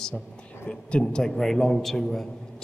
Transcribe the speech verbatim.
So it didn't take very long to uh,